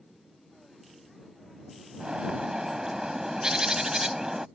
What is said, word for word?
(no speech)